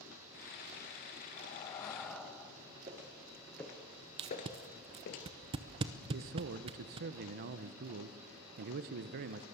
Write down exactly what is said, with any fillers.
His sword, which had served him in all his duels, and to which he was very much